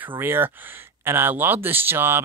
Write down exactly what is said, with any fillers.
career. And I love this job.